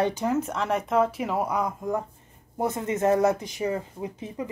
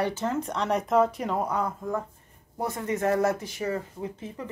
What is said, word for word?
items, and I thought, you know, uh, most of these I like to share with people